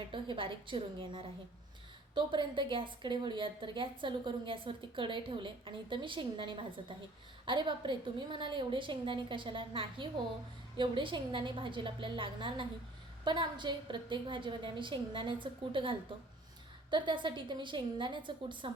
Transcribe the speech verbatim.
Tomato हे बारीक चिरून घेणार आहे. तोपर्यंत गॅसकडे वळूयात. तर गॅस चालू करून गॅसवरती कढई ठेवले आणि इथं मी शेंगदाणे भाजत आहे. अरे बापरे, तुम्ही म्हणाले एवढे शेंगदाणे कशाला? नाही हो, एवढे शेंगदाणे भाजीला आपल्याला लागणार नाही, पण आमचे प्रत्येक भाजीमध्ये आम्ही शेंगदाण्याचं कूट घालतो. तर त्यासाठी इथे मी शेंगदाण्याचं कूट सम